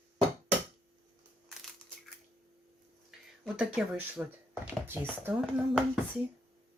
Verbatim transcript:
Отаке вийшло тісто на млинці.